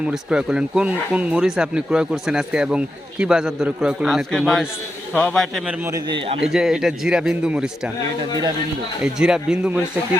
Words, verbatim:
মরিচ ক্রয় করলেন, কোন কোন মরিচ আপনি ক্রয় করছেন আজকে এবং কি বাজার দরে ক্রয় করলেন? আজকে মরিচ সব আইটেমের মরিচ। এই যে এটা জিরা বিন্দু মরিচটা, এটা জিরা বিন্দু, এই জিরা বিন্দু মরিচটা কি